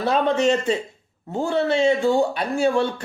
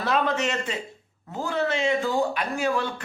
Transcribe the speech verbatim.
ಅನಾಮಧೇಯತೆ. ಮೂರನೆಯದು ಅನ್ಯವಲ್ಕ